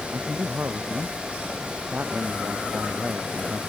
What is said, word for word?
I think it hurt, no? That one was like far away.